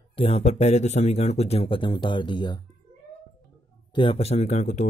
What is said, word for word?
तो यहाँ पर पहले तो समीकरण को ज्यों का त्यों उतार दिया। तो यहाँ पर समीकरण को तोड़